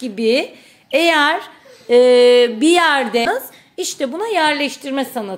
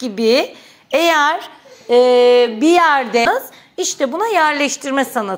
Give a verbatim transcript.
gibi eğer e, bir yerde işte buna yerleştirme sanatı.